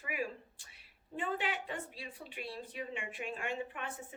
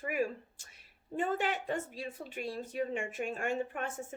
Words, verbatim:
through. Know that those beautiful dreams you have nurturing are in the process of